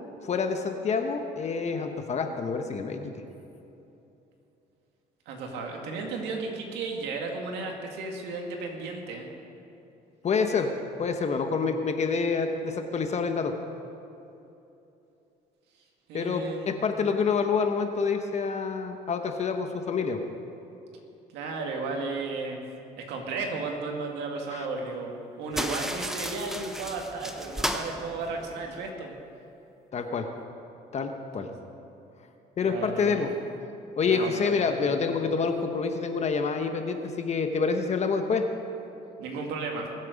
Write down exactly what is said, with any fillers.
Fuera de Santiago es Antofagasta, me parece que no hay Iquique. Antofagasta. Tenía entendido que Iquique ya era como una especie de ciudad independiente. Puede ser, puede ser, a lo mejor me, me quedé desactualizado en el dato. Pero eh, es parte de lo que uno evalúa al momento de irse a, a otra ciudad con su familia. Claro, igual es, es complejo cuando es una persona, porque uno igual tenía educado hasta cómo va a reaccionar ante esto. Tal cual, tal cual. Pero es parte de eso. Oye, José, mira, pero tengo que tomar un compromiso, tengo una llamada ahí pendiente, así que ¿te parece si hablamos después? Ningún problema.